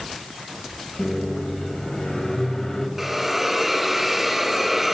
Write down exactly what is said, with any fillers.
(no speech)